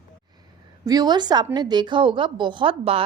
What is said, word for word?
viewers, आपने देखा होगा बहुत बार